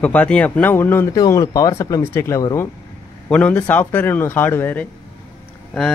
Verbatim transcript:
இப்போ பார்த்தீங்க அப்படின்னா ஒன்று வந்துட்டு உங்களுக்கு பவர் சப்ளை மிஸ்டேக்கில் வரும், ஒன்று வந்து சாஃப்ட்வேர், ஒன்று ஹார்ட்வேரு.